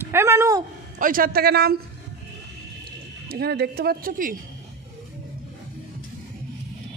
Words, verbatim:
এই মানু ওই ছাদ থেকে নাম। এখানে দেখতে পাচ্ছ কি